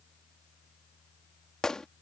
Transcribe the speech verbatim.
(no speech)